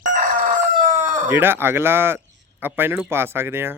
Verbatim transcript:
ਜਿਹੜਾ ਅਗਲਾ ਆਪਾਂ ਇਹਨਾਂ ਨੂੰ ਪਾ ਸਕਦੇ ਹਾਂ